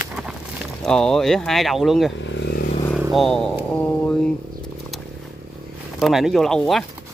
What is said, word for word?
Ồ, ỉa hai đầu luôn kìa. Ôi, con này nó vô lâu quá.